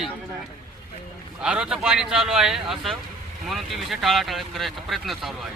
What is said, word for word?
आरोचं पाणी चालू आहे असं म्हणून ती विषय टाळाटाळ करायचा प्रयत्न चालू आहे।